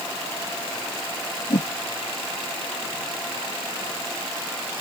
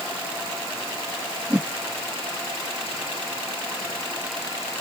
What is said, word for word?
(no speech)